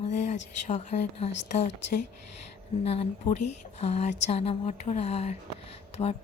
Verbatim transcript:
আমাদের আজকে সকালে নাস্তা হচ্ছে নানপুরি আর চানা মটর আর তোমার